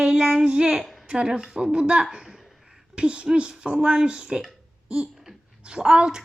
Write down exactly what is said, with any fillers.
eğlence tarafı. Bu da pişmiş falan işte. Şu alt